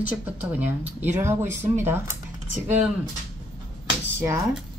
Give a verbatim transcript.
일찍부터 그냥 일을 하고 있습니다. 지금 몇 시야?